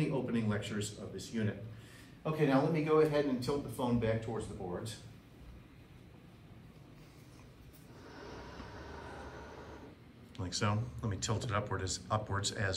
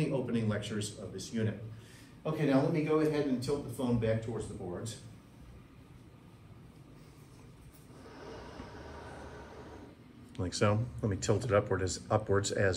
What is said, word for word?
the opening lectures of this unit. Okay, now let me go ahead and tilt the phone back towards the boards. Like so. Let me tilt it upward as, upwards as